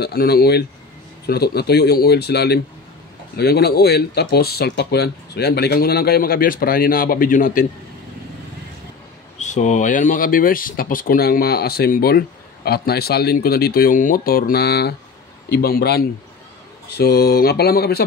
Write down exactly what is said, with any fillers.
ano ng oil. So natuyo yung oil sa lalim. Lagyan ko ng oil, tapos salpak ko yan. So yan, balikan ko na lang kayo mga ka-viewers para hindi nakaba video natin. So ayan mga ka-viewers, tapos ko nang ma-assemble at naisalin ko na dito yung motor na ibang brand. So nga pala mga ka-viewers,